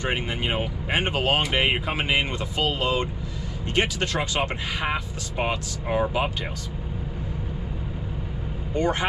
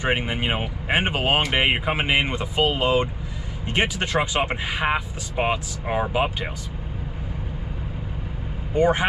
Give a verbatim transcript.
frustrating than, you know, end of a long day, you're coming in with a full load, you get to the truck stop and half the spots are bobtails. Or half